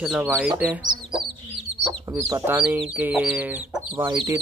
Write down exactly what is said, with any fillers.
चला वाइट है, अभी पता नहीं कि ये वाइट ही